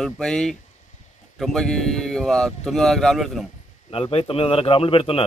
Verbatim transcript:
నలభై తొంభై తొమ్మిది వందల గ్రాములు పెడుతున్నాం నలభై తొమ్మిది వందల గ్రాములు పెడుతున్నారు